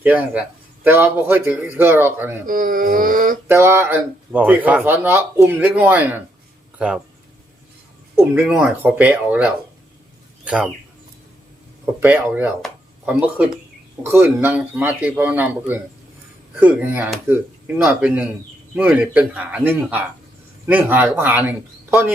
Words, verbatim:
เที่ยงกันแต่ว่าบ่เคยถือเทื่อหรอกอันนี้แต่ว่าอันที่เขาฝันว่าอุ้มเล็กน้อยนั่นครับอุ้มเล็กน้อยเขาแปะเอาแล้วครับเขาแปะเอาแล้วความเมื่อคืนเมื่อคืนนั่งสมาธิภาวนาเมื่อคืนคือง่ายๆคือนิดหน่อยเป็นหนึ่งมือนี่เป็นหาหนึ่งหาหนึ่งหากับหาหนึ่งเท่านี้